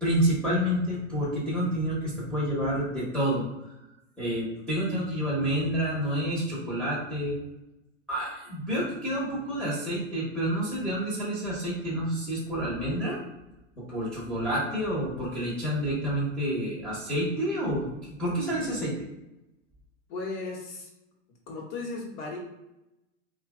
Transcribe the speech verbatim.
Principalmente porque tengo entendido que este puede llevar de todo. Eh, tengo entendido que lleva almendra, nuez, chocolate. Ah, veo que queda un poco de aceite, pero no sé de dónde sale ese aceite. No sé si es por almendra o por chocolate o porque le echan directamente aceite o qué- ¿por qué sale ese aceite? Pues, como tú dices, varía